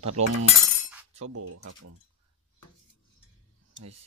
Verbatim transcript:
พัดลมโซโบครับผม